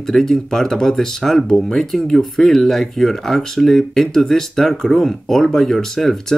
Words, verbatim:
intriguing part about this album, making you feel like you're actually into this dark room all by yourself, just